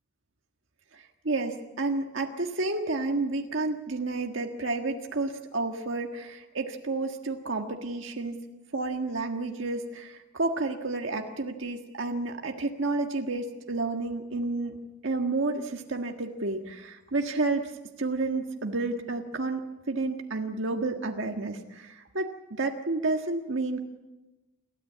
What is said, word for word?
Yes, and at the same time, we can't deny that private schools offer exposed to competitions, foreign languages, co-curricular activities, and a technology-based learning in a more systematic way, which helps students build a confident and global awareness. But that doesn't mean